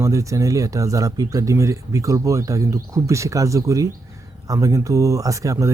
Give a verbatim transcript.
আমাদের চ্যানেলে এটা যারা পিঁপড়া ডিমের বিকল্প, এটা কিন্তু খুব বেশি কার্যকরী। আমরা কিন্তু আজকে আপনাদের